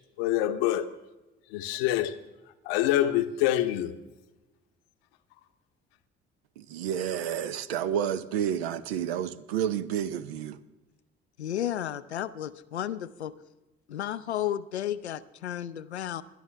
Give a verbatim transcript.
for that book. It says, I love you, thank you. Yes, that was big, Auntie. That was really big of you. Yeah, that was wonderful. My whole day got turned around